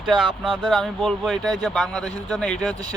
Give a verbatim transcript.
এটা আপনাদের আমি বলবো এটাই যে বাংলাদেশের জন্য এটা হচ্ছে